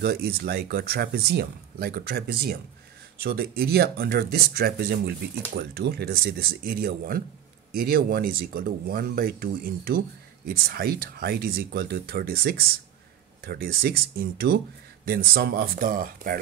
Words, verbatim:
is like a trapezium, like a trapezium. So the area under this trapezium will be equal to, let us say this is area one. Area one is equal to one by two into its height. Height is equal to thirty-six. thirty-six into then sum of the parallel